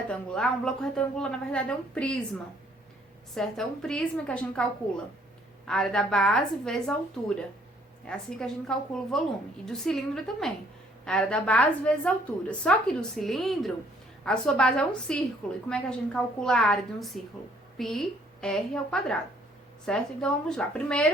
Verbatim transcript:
retangular, um bloco retangular na verdade é um prisma, certo? É um prisma que a gente calcula a área da base vezes a altura. É assim que a gente calcula o volume. E do cilindro também, a área da base vezes a altura. Só que do cilindro, a sua base é um círculo. E como é que a gente calcula a área de um círculo? Πr ao quadrado, certo? Então vamos lá. Primeiro,